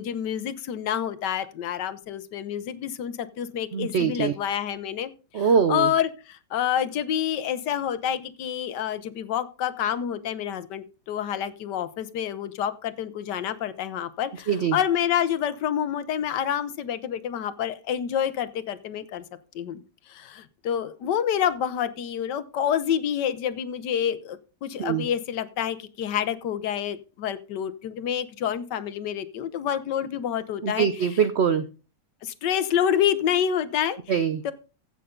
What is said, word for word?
मुझे म्यूज़िक सुनना होता है तो मैं आराम से उसमें म्यूज़िक भी सुन सकती हूँ, उसमें एक एसी जी, भी जी। लगवाया है मैंने। ओह! और अ, जब भी ऐसा होता है कि कि अ, जब भी वॉक का काम होता है, मेरे हस्बैंड तो हालाँकि वो ऑफ़िस में वो जॉब करते हैं, उनको जाना पड़ता है वहाँ पर, जी, जी। और मेरा जो वर्क फ्रॉम होम होता है, मैं आराम से बैठे-बैठे वहाँ पर एन्जॉय करते-करते मैं कर सकती हूँ। तो वो मेरा बहुत ही यू नो कॉज़ी भी है जब भी मुझे अ, कुछ हुँ। अभी ऐसे लगता है कि कि हेडेक हो गया है वर्कलोड, क्योंकि मैं एक जॉइंट फैमिली में रहती हूँ, तो वर्कलोड भी बहुत होता है, जी, जी, बिल्कुल। स्ट्रेस लोड भी इतना ही होता है। जी। तो